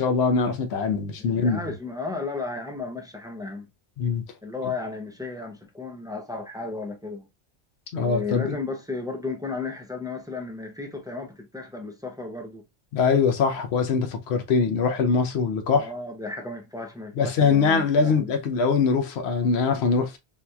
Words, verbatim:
شاء الله نعرف نتعامل، مش مش مهم. عايز اه لا لا يا عم مشي حالنا يا عم. مم. اللي هو يعني مش هي مش هتكون اصعب حاجه ولا كده. اه طب. ولازم بس برضو نكون عاملين حسابنا مثلا ان في تطعيمات بتتاخد قبل السفر برضو. ايوه صح، كويس انت فكرتني نروح لمصر واللقاح. اه دي حاجه ما ينفعش ما بس ينفعش نعم، نعمل لازم نتأكد الأول نروح، نعرف هنروح